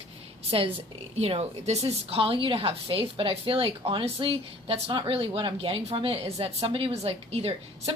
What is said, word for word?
says, you know, this is calling you to have faith, but I feel like, honestly, that's not really what I'm getting from it, is that somebody was like, either, somebody